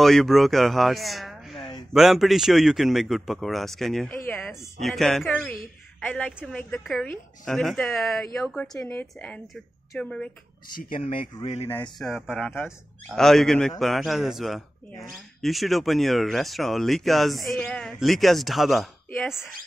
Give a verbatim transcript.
Oh, you broke our hearts. Yeah. Nice. But I'm pretty sure you can make good pakoras, can you? Yes. You and can. The curry. I like to make the curry uh-huh. with the yogurt in it and turmeric. She can make really nice uh, parathas. Uh, oh, you parathas. can make parathas yeah. as well. Yeah. You should open your restaurant, Lika's. Yes. Lika's Dhaba. Yes.